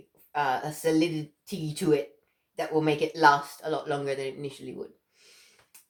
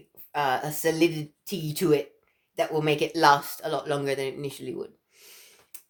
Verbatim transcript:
uh, a solidity to it that will make it last a lot longer than it initially would.